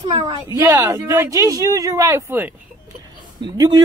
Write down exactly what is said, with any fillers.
my right. Yeah, yeah right just use your right foot. You